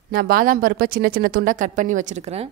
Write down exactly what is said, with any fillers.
நான் பாதாம் பருப்பை சின்ன சின்ன துண்டாக கட் பண்ணி வச்சுருக்கிறேன்.